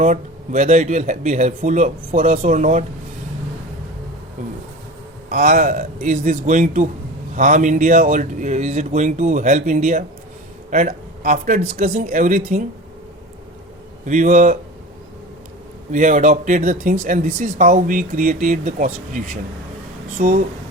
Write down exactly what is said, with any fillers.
not, whether it will be helpful for us or not. Uh, is this going to harm India or is it going to help India? And after discussing everything, we were we have adopted the things, and this is how we created the constitution. So